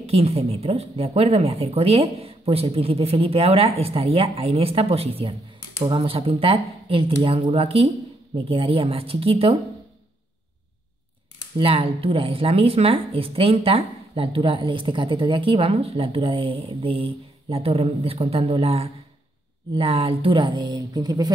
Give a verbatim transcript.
quince metros, ¿de acuerdo? Me acerco diez, pues el príncipe Felipe ahora estaría en esta posición. Pues vamos a pintar el triángulo aquí, me quedaría más chiquito, la altura es la misma, es treinta, la altura, este cateto de aquí, vamos, la altura de, de la torre descontando la, la altura del príncipe Felipe.